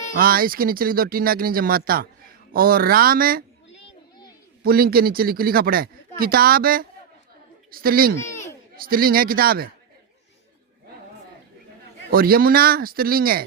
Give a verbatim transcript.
हाँ, इसके नीचे लिख दो टीना के नीचे माता। और राम है पुल्लिंग के नीचे लिखा पड़ा है। किताब है स्त्रीलिंग, स्त्रीलिंग है किताब है। और यमुना स्त्रीलिंग है।